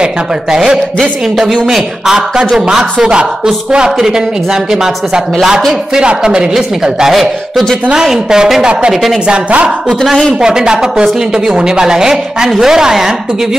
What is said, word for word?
बैठना पड़ता है, जिस इंटरव्यू में आपका जो मार्क्स होगा उसको आपके रिटन एग्जाम के मार्क्स के साथ मिला के फिर आपका मेरिट लिस्ट निकलता है। तो जितना इंपॉर्टेंट आपका रिटन एग्जाम था उतना ही इंपॉर्टेंट आपका पर्सनल इंटरव्यू होने वाला है। And here I am to give you